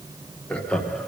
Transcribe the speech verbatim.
Uh,